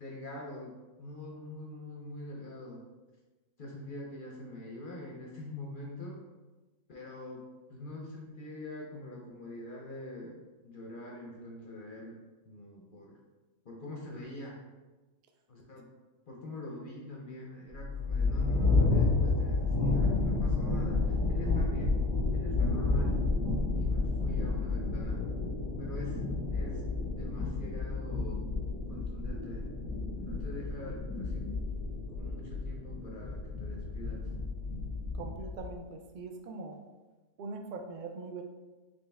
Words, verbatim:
delgado, muy, muy, muy, muy delgado. Yo sentía que ya se me iba en ese momento, pero pues no sentía como la comodidad de llorar enfrente de él, como por, por cómo se veía, o sea, por cómo lo vi también, era como de, no, no, no, Claudia, no estarías así, aquí no pasó nada, él está bien, él está normal, y me fui a una ventana, pero es, es demasiado contundente, no te deja así como mucho tiempo para que te despidas. Completamente, sí, es como una enfermedad muy